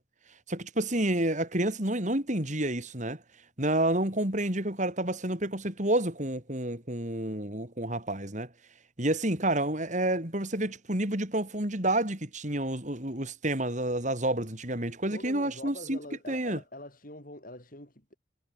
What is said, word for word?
Só que, tipo assim, a criança não, não entendia isso, né? Não, não compreendia que o cara tava sendo preconceituoso com, com, com, com o rapaz, né? E assim, cara, é, é pra você ver, tipo, o nível de profundidade que tinham os, os, os temas, as, as obras antigamente, coisa que eu não Todas as acho, não obras, sinto que elas, elas, tenha. elas tinham, von- elas tinham que